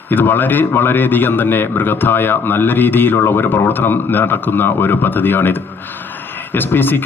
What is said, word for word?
ഇത് വളരെ വളരെയധികം തന്നെ ബൃഹത്തായ നല്ല രീതിയിലുള്ള ഒരു പ്രവർത്തനം നടക്കുന്ന ഒരു പദ്ധതിയാണിത്. S P C